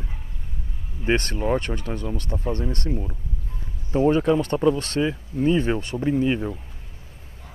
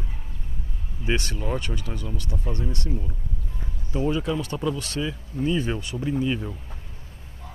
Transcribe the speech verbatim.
desse lote onde nós vamos estar fazendo esse muro. Então hoje eu quero mostrar para você nível sobre nível